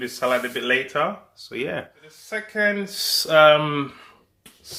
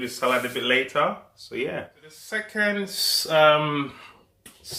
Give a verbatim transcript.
this salad a bit later. So yeah, the second um